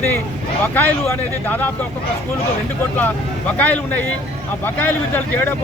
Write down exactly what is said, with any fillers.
బకాయిలు అనేది దాదాపు ఒక్కొక్క స్కూల్కు రెండు కోట్ల బకాయిలు ఉన్నాయి. ఆ బకాయిలు విడుదల చేయడం